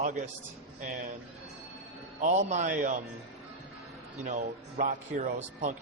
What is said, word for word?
August, and all my, um, you know, rock heroes, punk